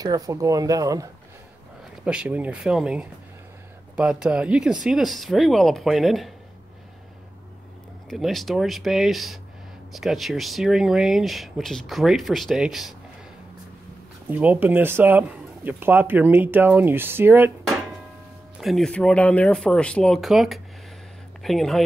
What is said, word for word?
careful going down, especially when you're filming. But uh, you can see this is very well appointed. Got nice storage space. It's got your searing range, which is great for steaks. You open this up, you plop your meat down, you sear it, and you throw it on there for a slow cook, depending on how